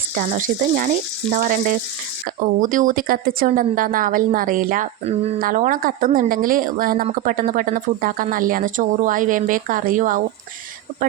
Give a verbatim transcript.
ടേസ്റ്റാണ്. പക്ഷെ ഇത് ഞാൻ എന്താ പറയണ്ടത്, ഊതി ഊതി കത്തിച്ചുകൊണ്ട് എന്താണെന്നാവലെന്ന് അറിയില്ല. നല്ലോണം കത്തുന്നുണ്ടെങ്കിൽ നമുക്ക് പെട്ടെന്ന് പെട്ടെന്ന് ഫുഡാക്കാൻ നല്ലതാണ്. ചോറുമായി വേമ്പേ കറിയും ആവും.